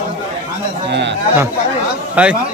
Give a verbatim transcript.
hi